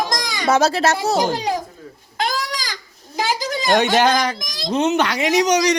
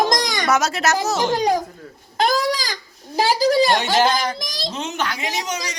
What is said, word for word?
বাবাকে ডাকো। ওই দেখ ঘুম ভাঙেনি ববি।